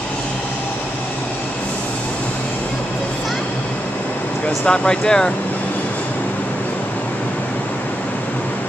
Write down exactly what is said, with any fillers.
It's gonna stop right there.